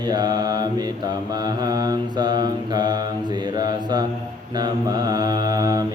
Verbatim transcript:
ยามิตามหังสังฆังศิรสะนามามิ